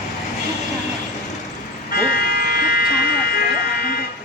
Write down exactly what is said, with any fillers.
खूप छान वाटतं, खूप छान वाटतं, आनंद होतो.